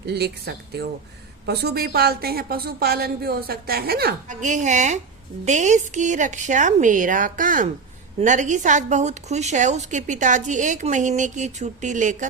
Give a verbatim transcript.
लिख सकते हो। पशु भी पालते हैं, पशुपालन भी हो सकता है ना। आगे है देश की रक्षा मेरा काम। नरगिस आज बहुत खुश है, उसके पिताजी एक महीने की छुट्टी लेकर